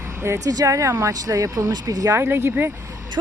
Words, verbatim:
e, ticari amaçla yapılmış bir yayla gibi.